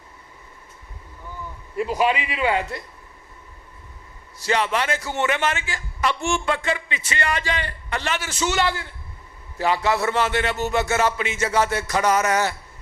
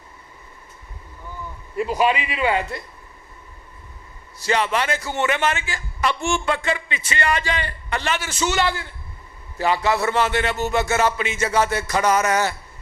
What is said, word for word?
ये बुखारी की रिवायत है। सहाबा ने खंगूरे मारे के अबू बकर पिछे आ जाए, अल्लाह के रसूल आ गए। आका फरमाते ने अबू बकर अपनी जगह ते खड़ा रह,